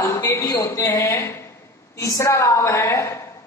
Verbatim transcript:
हल्के भी होते हैं। तीसरा लाभ है